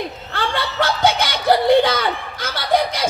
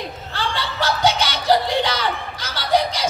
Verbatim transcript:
আমরা প্রত্যেকে একজন লিডার, আমাদেরকে